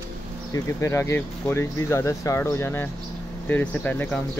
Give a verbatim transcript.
क्योंकि फिर आगे कॉलेज भी ज़्यादा स्टार्ट हो जाना है, फिर इससे पहले काम